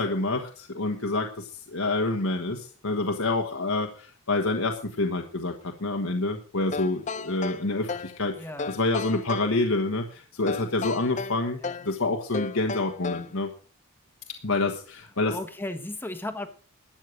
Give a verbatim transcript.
gemacht und gesagt, dass er Iron Man ist. Also was er auch äh, bei seinem ersten Film halt gesagt hat, ne, am Ende, wo er so äh, in der Öffentlichkeit, ja. Das war ja so eine Parallele, ne? So, es hat ja so angefangen, das war auch so ein Gänsehautmoment, ne? Weil das, weil das. Okay, siehst du, ich habe